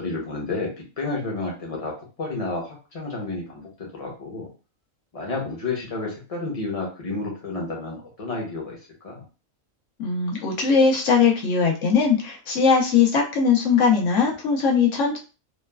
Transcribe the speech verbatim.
를 보는데 빅뱅을 설명할 때마다 폭발이나 확장 장면이 반복되더라고. 만약 우주의 시작을 색다른 비유나 그림으로 표현한다면 어떤 아이디어가 있을까? 음, 우주의 시작을 비유할 때는 씨앗이 싹트는 순간이나 풍선이